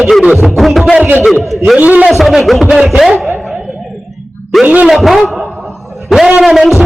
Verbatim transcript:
JDS ಗುಂಪುಗಾರಿಕೆ ಎಲ್ಲಿಲ್ಲ ಸ್ವಾಮಿ, ಗುಂಪುಗಾರಿಕೆ ಎಲ್ಲಿಲ್ಲಪ್ಪ. ಏನೋ ಮನುಷ್ಯ